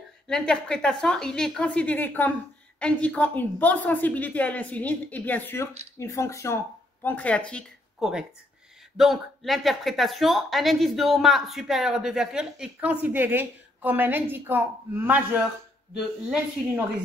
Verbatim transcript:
L'interprétation, il est considéré comme indiquant une bonne sensibilité à l'insuline et bien sûr une fonction pancréatique correcte. Donc, l'interprétation, un indice de HOMA supérieur à deux virgule est considéré comme un indiquant majeur de l'insulinorésistance.